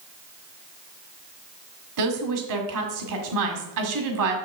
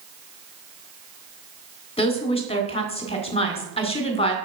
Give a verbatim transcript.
Those who wish their cats to catch mice, I should advise